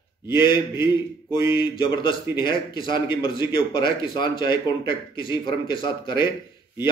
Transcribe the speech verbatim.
ये भी कोई जबरदस्ती नहीं है, किसान की मर्जी के ऊपर है। किसान चाहे कॉन्ट्रैक्ट किसी फर्म के साथ करे